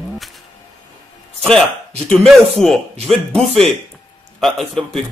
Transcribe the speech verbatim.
Frère, je te mets au four. Je vais te bouffer. Ah, il faudrait pas